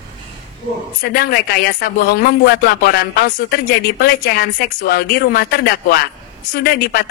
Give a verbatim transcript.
Sedang rekayasa bohong membuat laporan palsu terjadi pelecehan seksual di rumah terdakwa. Sudah dipatahkan